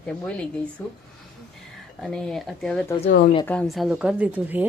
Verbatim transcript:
તે બોલી ગઈ છું અને અત્યારે તો જો મેં કામ ચાલુ કરી દીધું છે